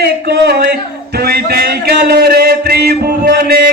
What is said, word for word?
কই তুই দেই গেল রে ত্রিভুবনে